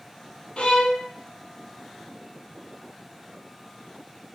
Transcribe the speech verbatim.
(no speech)